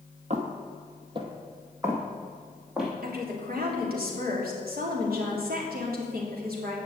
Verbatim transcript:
After the crowd had dispersed, Solomon John sat down to think of his right